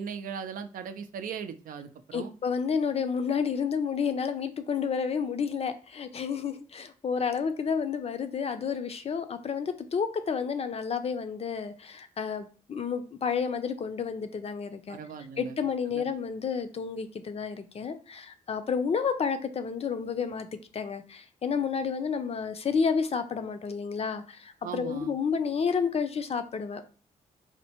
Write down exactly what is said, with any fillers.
எண்ணெய்கள் அதெல்லாம் தடவி சரியாயிடுச்சா அதுக்கப்புறம்? இப்ப வந்து என்னுடைய முன்னாடி இருந்த முடிய என்னால மீட்டு கொண்டு வரவே முடியல. ஓரளவுக்கு தான் வந்து வருது. அது ஒரு விஷயம். அப்புறம் வந்து இப்ப தூக்கத்த வந்து நான் நல்லாவே வந்து அ ம் பழைய மாதிரி கொண்டு வந்துட்டு தாங்க இருக்கேன். பரவால்லங்க. எட்டு மணி நல்லது. நேரம் வந்து தூங்கிக்கிட்டு தான் இருக்கேன். அப்புறம் உணவு பழக்கத்த வந்து ரொம்பவே மாத்திக்கிட்டேங்க. ஏன்னா முன்னாடி வந்து நம்ம சரியாவே சாப்பிட மாட்டோம் இல்லைங்களா? அப்புறம் ஆமா. வந்து ரொம்ப நேரம் கழிச்சு சாப்பிடுவேன்.